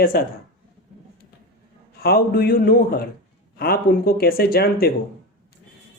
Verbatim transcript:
कैसा था। How do you know हर, आप उनको कैसे जानते हो।